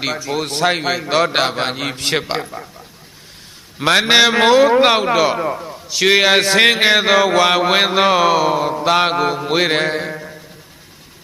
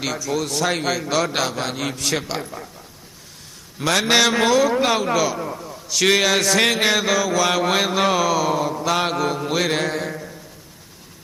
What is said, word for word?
ဒီပိုဆိုင်၍သောတာပန်ကြီးဖြစ်ပါမနဲ့မိုးတော့တော့ရွှေအဆင်းကဲသောဝါဝင်သောသားကိုမွေးတယ်